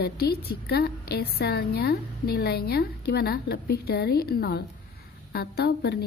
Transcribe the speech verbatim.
Jadi jika E selnya nilainya gimana? Lebih dari nol atau bernilai